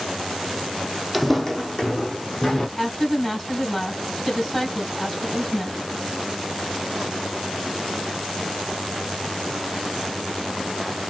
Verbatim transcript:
After the Master had left, the disciples asked what was meant.